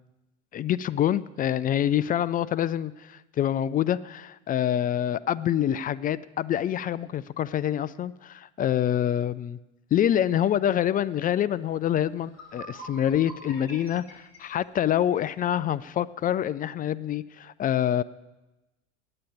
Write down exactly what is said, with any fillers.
جيت في الجون، يعني هي دي فعلا نقطة لازم تبقى موجودة آه، قبل الحاجات، قبل أي حاجة ممكن نفكر فيها تاني أصلا. آم، ليه؟ لأن هو ده غالبا غالبا هو ده اللي هيضمن آه، استمرارية المدينة، حتى لو احنا هنفكر إن احنا نبني